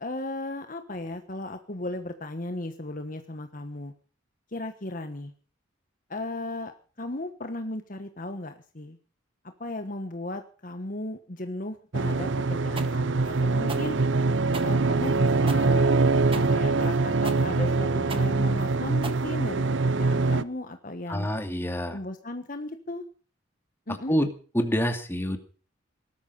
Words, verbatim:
Eee, apa ya, kalau aku boleh bertanya nih sebelumnya sama kamu, kira-kira nih, eee, kamu pernah mencari tahu nggak sih, apa yang membuat kamu jenuh terhadap pekerjaan kamu? Mungkin contohnya bisa kayak merasakan ada suatu hal yang monoton mungkin dari pekerjaan kamu atau yang Ah, iya. membosankan gitu? Aku Mhm. udah sih,